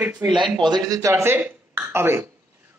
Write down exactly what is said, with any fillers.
free line positively charged away.